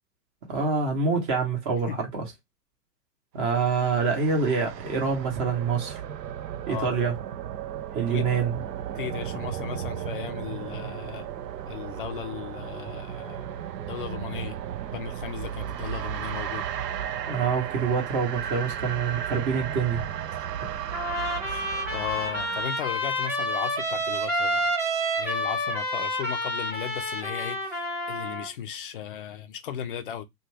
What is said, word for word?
آه هنموت يا عم في أول حرب أصلا. آه لا، هي هي إيران مثلا، مصر، اه إيطاليا، تيجي اليونان. تيجي تعيش في مصر مثلا في أيام ال- الدولة ال- الدولة الرومانية. القرن الخامس ده كانت الدولة الرومانية موجودة. آه وكليوباترا وبطليموس كانوا خاربين الدنيا. اه طب انت لو رجعت مثلا للعصر بتاع كليوباترا ده، اللي هي العصر ما ق- عصور ما قبل الميلاد، بس اللي هي ايه، اللي مش مش آه، مش قبل الميلاد قوي.